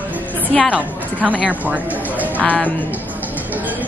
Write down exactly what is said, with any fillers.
Seattle, Tacoma Airport. Um,